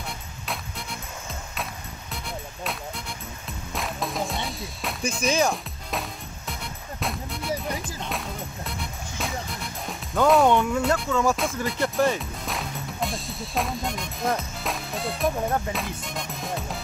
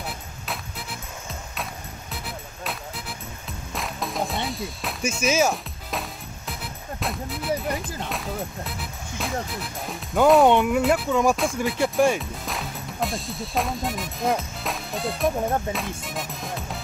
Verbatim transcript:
Det ser jeg. No, neanche una mattassa di perché è peggio. Vabbè, si sta lontano. Eh, questa scatola era bellissima.